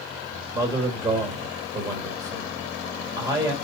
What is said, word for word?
Mother of God, the one innocent. I am